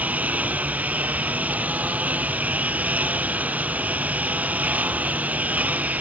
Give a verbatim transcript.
(no speech)